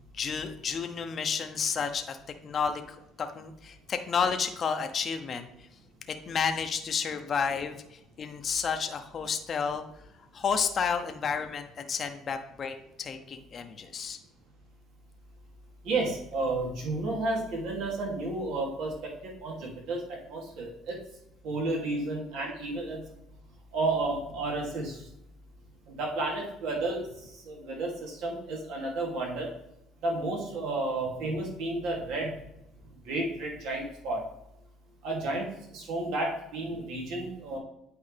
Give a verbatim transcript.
Ju- junior missions such a technologic, technological achievement. It managed to survive in such a hostile, hostile environment and send back breathtaking images. Yes, uh, Juno has given us a new uh, perspective on Jupiter's atmosphere, its polar region, and even its uh, uh, Orisis. The planet's weather, weather system is another wonder, the most uh, famous being the red, great red giant spot, a giant storm that being region uh,